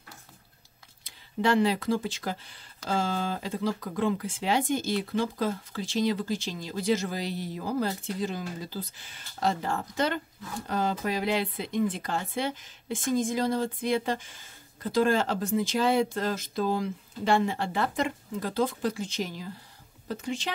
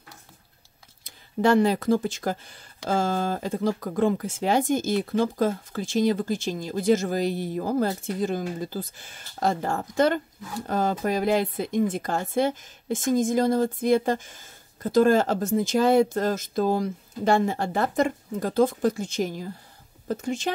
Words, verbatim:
Данная кнопочка э, это кнопка громкой связи и кнопка включения-выключения. Удерживая ее, мы активируем Bluetooth адаптер. Э, появляется индикация сине-зеленого цвета, которая обозначает, что данный адаптер готов к подключению. Подключаем.